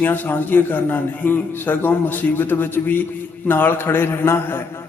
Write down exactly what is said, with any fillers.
ਸਾਂਝੀਆਂ ਕਰਨਾ ਨਹੀਂ, ਸਗੋਂ ਮੁਸੀਬਤ ਵਿੱਚ ਵੀ ਨਾਲ ਖੜੇ ਰਹਿਣਾ ਹੈ।